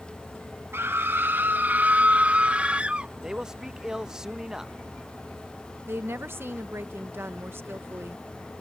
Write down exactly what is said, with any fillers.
They will speak ill soon enough. They'd never seen a breaking done more skillfully.